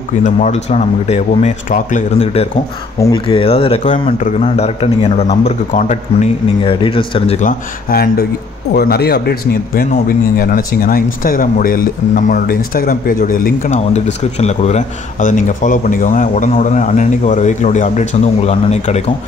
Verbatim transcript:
இந்த மாடல்ஸ்லாம் நம்மகிட்ட எப்போவுமே ஸ்டாக்கில் இருந்துக்கிட்டே இருக்கும். உங்களுக்கு ஏதாவது ரெக்குவயர்மெண்ட் இருக்குன்னா டேரெக்டாக நீங்கள் என்னோடய நம்பருக்கு காண்டாக்ட் பண்ணி நீங்கள் டீட்டெயில்ஸ் தெரிஞ்சுக்கலாம். அண்ட் நிறைய அப்டேட்ஸ் நீங்கள் வேணும் அப்படின்னு நீங்கள் நினச்சிங்கன்னா இன்ஸ்டாகிராமுடைய நம்மளுடைய இன்ஸ்டாகிராம் பேஜோடைய லிங்க்கை நான் வந்து டிஸ்கிரிப்ஷனில் கொடுக்குறேன். அதை நீங்கள் ஃபாலோ பண்ணிக்கோங்க. உடனே உடனே அன்னன்னைக்கு வர வெஹிக்கிளோடைய அப்டேட்ஸ் வந்து உங்களுக்கு அன்னன்னைக்கு கிடைக்கும்.